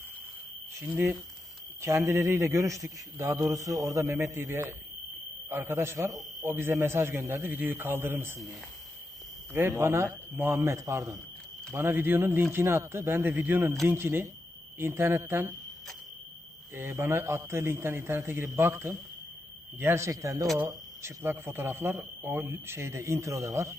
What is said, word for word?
Şimdi kendileriyle görüştük. Daha doğrusu orada Mehmet diye bir arkadaş var. O bize mesaj gönderdi. Videoyu kaldırır mısın diye. Ve Muhammed. bana Muhammed pardon. Bana videonun linkini attı. Ben de videonun linkini internetten e, bana attığı linkten internete girip baktım. Gerçekten de o çıplak fotoğraflar o şeyde introda var.